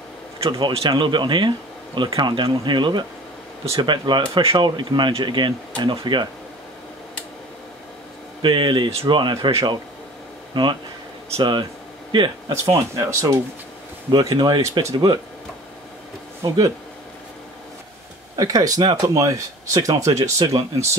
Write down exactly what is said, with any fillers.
Drop the voltage down a little bit on here, or the current down on here a little bit. Just go back below the threshold, you can manage it again, and off we go. Barely, it's right on that threshold. Alright, so yeah, that's fine. That's all working the way I expected to work. All good. Okay, so now I put my six and a half digit Siglent in